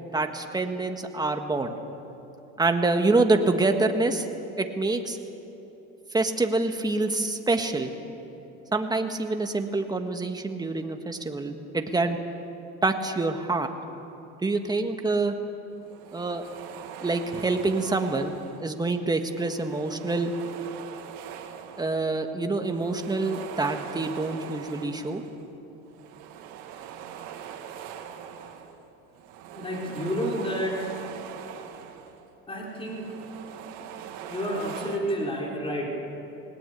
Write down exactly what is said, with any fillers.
that strengthens our bond. And uh, you know, the togetherness, it makes festival feels special. Sometimes even a simple conversation during a festival, it can touch your heart. Do you think uh, uh, like helping someone is going to express emotional uh, you know emotional that they don't usually show? Like you know that I think you are absolutely li- right.